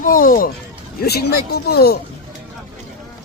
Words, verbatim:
Tubo, using my tubo.